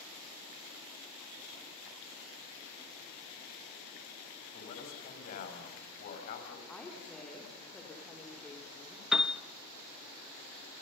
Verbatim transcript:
So let us come down for our outro. I say, said the cunning Jason,